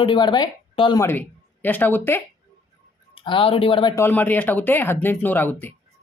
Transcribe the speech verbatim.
Divide by twelve ಮಾಡಿವಿ ಎಷ್ಟಾಗುತ್ತೆ, ಆರು ಡಿವೈಡ್ ಬೈ ಟ್ವೆಲ್ ಮಾಡಿರಿ ಎಷ್ಟಾಗುತ್ತೆ, ಹದಿನೆಂಟು ನೂರು ಆಗುತ್ತೆ.